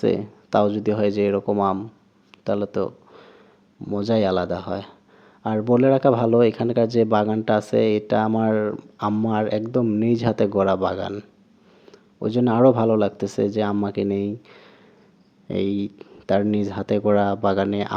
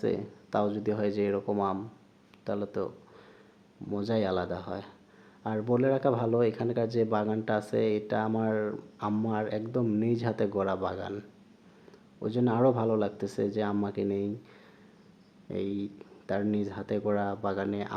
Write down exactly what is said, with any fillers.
তাও যদি হয় যে এরকম আম, তাহলে তো মজাই আলাদা হয়। আর বলে রাখা ভালো, এখানকার যে বাগানটা আছে এটা আমার আম্মার একদম নিজ হাতে গড়া বাগান। ওই জন্য আরও ভালো লাগতেছে যে আম্মাকে নেই এই তার নিজ হাতে গড়া বাগানে